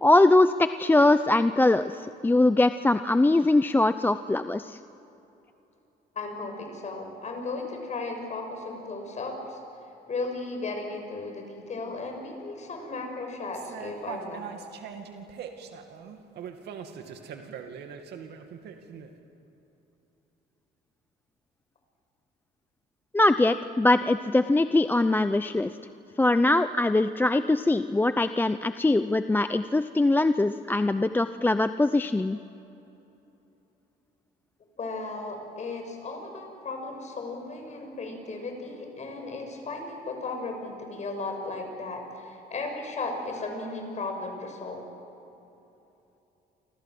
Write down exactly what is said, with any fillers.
All those textures and colors. You will get some amazing shots of flowers. I'm hoping so. I'm going to try and focus on close ups, really getting into the detail, and maybe some macro shots So if I quite a can. nice change in pitch, that one. I went faster just temporarily and it suddenly went up in pitch, didn't it? Not yet, but it's definitely on my wish list. For now, I will try to see what I can achieve with my existing lenses and a bit of clever positioning. Well, it's all about problem solving and creativity, and it's finding photography to be a lot like that. Every shot is a mini problem to solve.